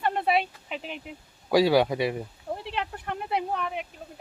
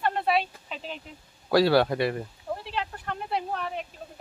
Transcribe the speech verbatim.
সামনে যাই খাইতে খাইতে। কই যাবা খাইতে খাইতে? ওইদিকে একটু সামনে যাইমু আর এক কিলোমিটার।